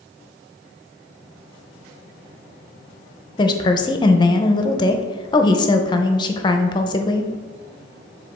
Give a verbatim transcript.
There's Percy and Van and little Dick. Oh, he's so cunning, she cried impulsively.